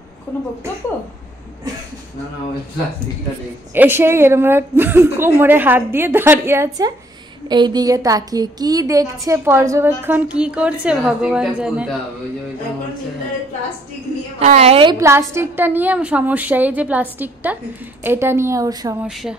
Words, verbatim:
কোনো বক্তব্য না না ওই প্লাস্টিকটা দেখছি এসে এরকম কোমরে হাত দিয়ে দাঁড়িয়ে আছে এই দিকে তাকিয়ে কি দেখছে পর্যবেক্ষণ কি করছে ভগবান জানে হ্যাঁ এই প্লাস্টিকটা নিয়ে সমস্যা এই যে প্লাস্টিকটা এটা নিয়ে ওর সমস্যা